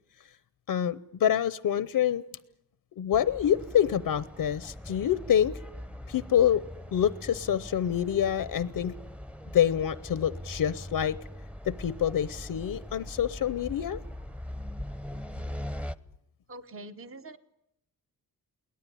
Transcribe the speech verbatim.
Um, but I was wondering, what do you think about this? Do you think people look to social media and think they want to look just like the people they see on social media? Okay, this is a